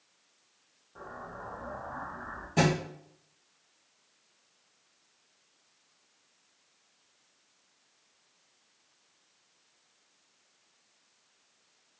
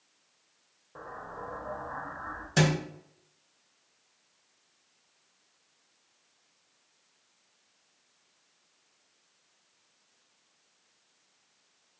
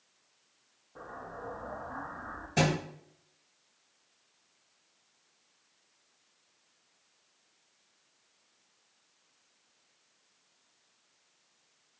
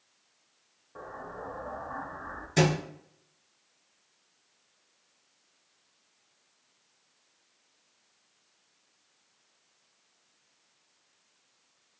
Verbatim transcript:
(no speech)